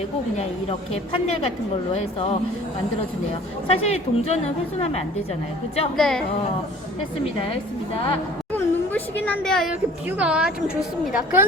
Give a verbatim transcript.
그리고 그냥 이렇게 판넬 같은 걸로 해서 만들어주네요. 사실 동전은 훼손하면 안 되잖아요. 그죠? 네. 어, 했습니다. 했습니다. 조금 눈부시긴 한데요. 이렇게 뷰가 좀 좋습니다. 그런